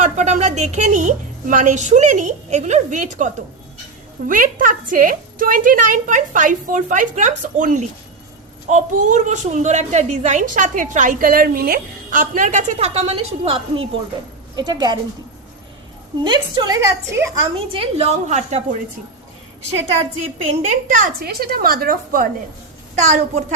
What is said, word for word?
চটপট আমরা দেখে নিই, মানে শুনে নিই এগুলোর ওয়েট কত। ওয়েট থাকছে twenty nine point five four five grams only. অপূর্ব সুন্দর একটা ডিজাইন, সাথে ট্রাই কালার মিনে আপনার কাছে থাকা মানে শুধু আপনিই পরবেন, এটা গ্যারেন্টি। নেক্সট চলে যাচ্ছি আমি যে লং হারটা পরেছি, সেটার যে পেন্ডেন্টটা আছে সেটা মাদার অফ পার্লের, তার উপর